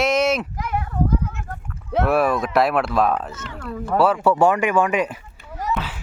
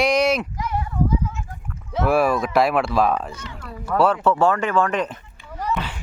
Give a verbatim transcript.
ಓ try ಮಾಡ್ತು ಬಾ four boundary boundary